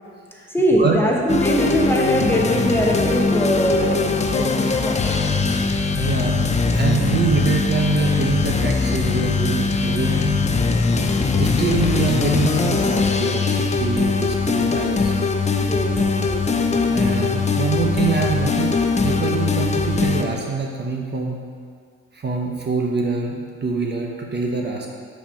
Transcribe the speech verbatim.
See, it has been made into my life getting we are able to uh, techniques of Yeah, and we middle class are paying the taxes, we are doing everything, and still we are very much unfortunate to stay alive. yes. And one more thing I have noticed, people who come to take ration are coming from from four wheeler, two wheeler to take the ration.